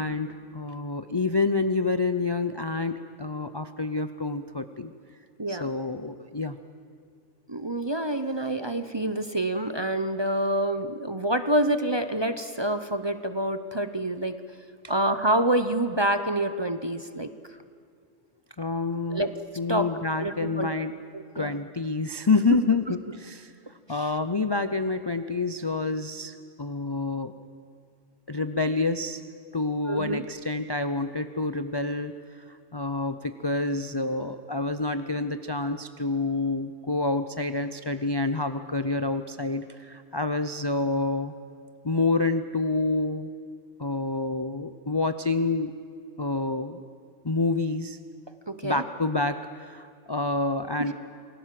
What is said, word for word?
and uh, even when you were in young and uh, after you have turned thirty. Yeah. So yeah. Mm, yeah, even I, I feel the same. And um what was it? Let, let's uh, forget about thirties. Like, uh, how were you back in your twenties? Like, Um, let's me talk a back little in bit. my Yeah. twenties. uh, me back in my twenties was uh, rebellious to an Mhm. extent. I wanted to rebel uh, because uh, I was not given the chance to go outside and study and have a career outside. I was uh, more into uh, watching uh, movies Okay. back to back uh, and